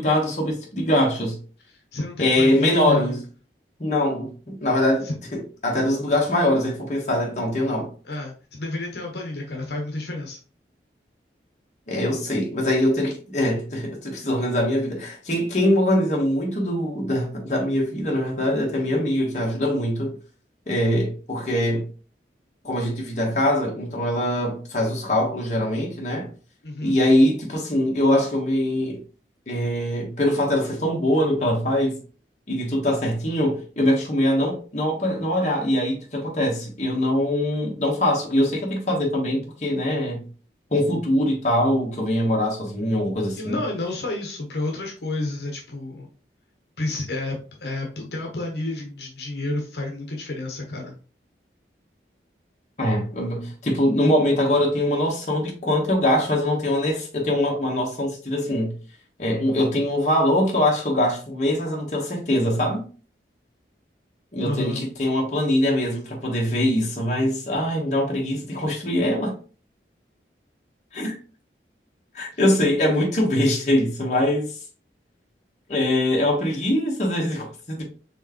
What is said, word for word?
dados sobre esse tipo de gastos Você não tem é, mais menores. Não, na verdade, até dos gastos maiores, se a gente for pensar, né? Não, tenho não. Ah, você deveria ter uma planilha, cara. Faz muita diferença. É, eu sei, mas aí eu tenho que. É, eu preciso organizar a minha vida. Quem, quem organiza muito do, da, da minha vida, na verdade, é até minha amiga, que ajuda muito. É, porque, como a gente divide a casa, então ela faz os cálculos geralmente, né? Uhum. E aí, tipo assim, eu acho que eu me. É, pelo fato dela ser tão boa no que ela faz e de tudo tá certinho, eu me acostumei a não, não, apa- não olhar. E aí, o que acontece? Eu não, não faço. E eu sei que eu tenho que fazer também, porque, né? Com o futuro e tal, que eu venha morar sozinho, alguma coisa E não, assim. e não só isso, para outras coisas. É tipo. preci- É, é, ter uma planilha de, de dinheiro faz muita diferença, cara. É, eu- tipo, no momento agora eu tenho uma noção de quanto eu gasto, mas eu não tenho uma, nece- eu tenho uma, uma noção no sentido assim, é, um- eu tenho um valor que eu acho que eu gasto por mês, mas eu não tenho certeza, sabe? Eu tenho Aham. que ter uma planilha mesmo para poder ver isso, mas ai, me dá uma preguiça de construir ela. Eu sei, é muito besta isso, mas é, é uma preguiça às vezes.